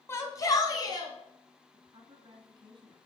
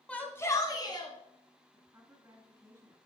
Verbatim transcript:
We'll kill you!